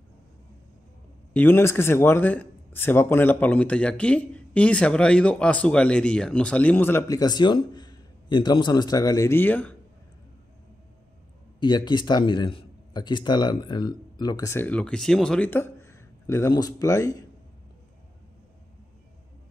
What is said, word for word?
Y una vez que se guarde, se va a poner la palomita ya aquí y se habrá ido a su galería. Nos salimos de la aplicación y entramos a nuestra galería. Y aquí está, miren. Aquí está la, el, lo, que se, lo que hicimos ahorita. Le damos play.